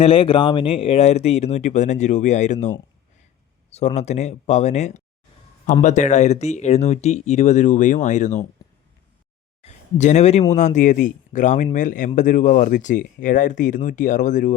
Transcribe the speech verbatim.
ഇന്നലെ ഗ്രാമിന് ഏഴായിരത്തി ഇരുന്നൂറ്റി പതിനഞ്ച് രൂപയായിരുന്നു. സ്വർണത്തിന് പവന് അമ്പത്തേഴായിരത്തി എഴുന്നൂറ്റി ഇരുപത് രൂപയും ആയിരുന്നു. ജനുവരി മൂന്നാം തീയതി ഗ്രാമിന്മേൽ എൺപത് രൂപ വർദ്ധിച്ച് ഏഴായിരത്തി ഇരുന്നൂറ്റി അറുപത് രൂപ